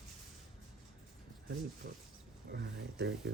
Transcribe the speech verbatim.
Ano ito? Ay, thirty.